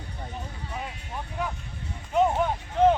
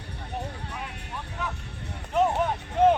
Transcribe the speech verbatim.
Go, go!